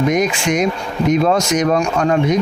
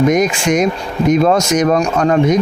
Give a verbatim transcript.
वेग से विवश एवं अनभिज्ञ